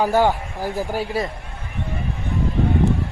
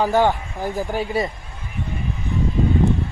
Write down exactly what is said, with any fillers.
अंदा जत्रा इकडे